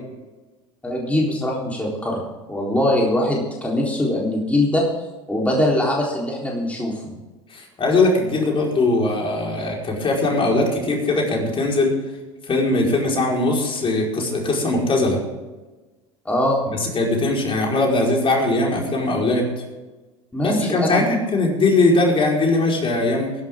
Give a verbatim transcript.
الجيل بصراحة مش هيتكرر، والله الواحد كان نفسه يبقى من الجيل ده، وبدل العبث اللي احنا بنشوفه. عايز اقول لك الجيل ده برضه آه، كان فيه افلام اولاد كتير كده كانت بتنزل. فيلم الفيلم ساعه ونص، آه، قصه قصه مبتذله. اه بس كانت بتمشي يعني. احمد عبد العزيز ده عمل ايام افلام اولاد، بس ماشي. كان انا ساعتها كانت دي اللي درجه يعني، دي اللي ماشيه ايام.